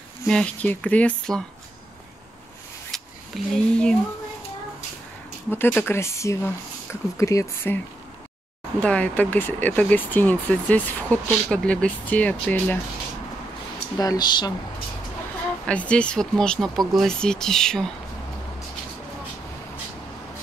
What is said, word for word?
Мягкие кресла. Блин. Вот это красиво, как в Греции. Да, это, это гостиница. Здесь вход только для гостей отеля. Дальше. А здесь вот можно поглазеть еще.